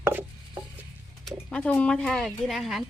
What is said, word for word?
มาทงมาทากินอาหาร